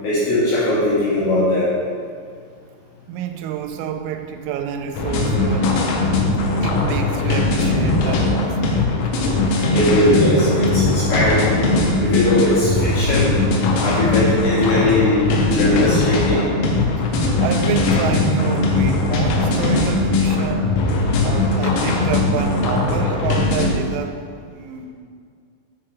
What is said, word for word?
I still chuckle thinking about that. Me too, so practical and resourceful. It makes you appreciate that responsibility. It really is. It's inspiring. Even though it's fiction, have you read any journalist lately? I've been trying to read more historical fiction. I picked up one novel about the Elizabeth